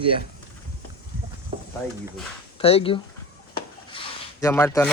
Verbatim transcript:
થઈ ગયું થઈ ગયું અમારે તો